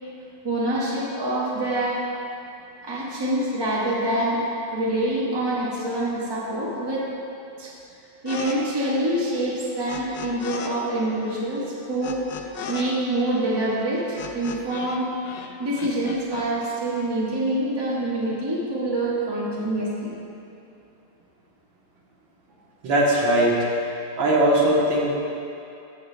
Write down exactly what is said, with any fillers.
ownership of their actions rather than relying on external support, which eventually shapes them into of individuals who make more deliberate, informed decisions while still maintaining the humility to learn continuously. That's right. I also think